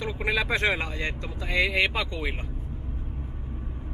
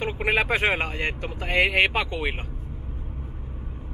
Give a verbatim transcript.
kun niillä pösöillä ajettu, mutta ei, ei pakuilla.